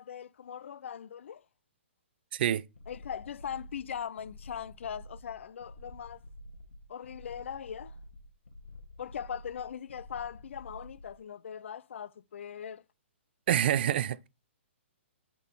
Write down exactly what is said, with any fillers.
de él como rogándole. Sí, El ca- Yo estaba en pijama, en chanclas, o sea, lo, lo más horrible de la vida. Porque aparte no, ni siquiera estaba en pijama bonita, sino de verdad estaba súper